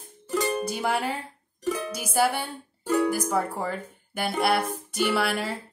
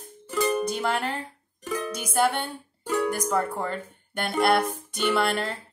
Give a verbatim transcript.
D minor, D seven, this barred chord, then F, D minor,